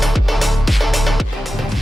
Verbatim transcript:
(no speech)